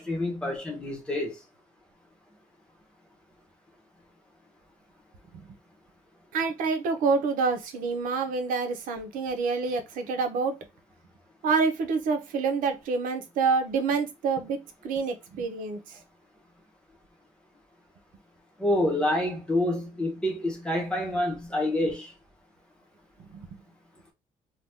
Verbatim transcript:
Streaming passion these days? I try to go to the cinema when there is something I really excited about, or if it is a film that demands the demands the big screen experience. Oh, like those epic sci-fi ones, I guess.